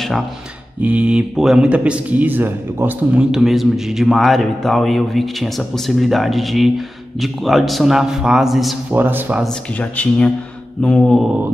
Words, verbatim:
achar. E, pô, é muita pesquisa, eu gosto muito mesmo de, de Mario e tal, e eu vi que tinha essa possibilidade de, de adicionar fases fora as fases que já tinha no,